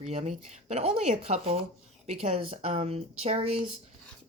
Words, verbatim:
yummy, but only a couple because um, cherries,